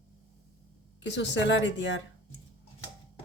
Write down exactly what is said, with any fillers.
কিছু স্যালারি দিয়ার